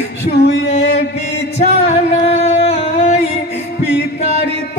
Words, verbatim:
শুয়ে বিছানায় পিতার